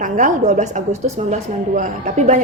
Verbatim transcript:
tanggal dua belas Agustus seribu sembilan ratus sembilan puluh dua. Tapi banyak